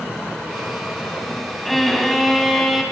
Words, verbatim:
(no speech)